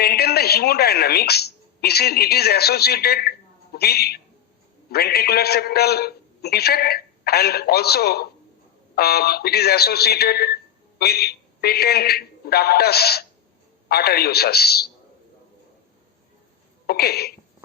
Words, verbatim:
maintain the hemodynamics, it is, it is associated with ventricular septal defect, and also uh, it is associated with patent ductus arteriosus. Okay.